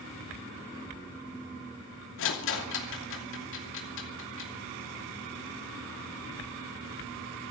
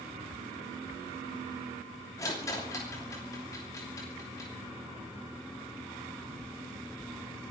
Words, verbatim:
(no speech)